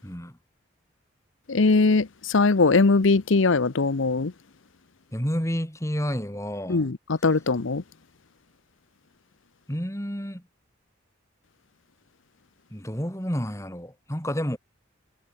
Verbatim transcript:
うん。えー、最後 エムビーティーアイ はどう思う？ エムビーティーアイ は、うん、当たると思う？うーん、どうなんやろう。なんかでも、